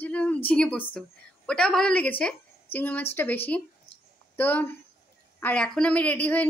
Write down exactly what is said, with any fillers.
ঝিঙে পোস্ত, ওটাও ভালো লেগেছে, চিংড়ি মাছটা বেশি। তো আর এখন আমি রেডি হয়ে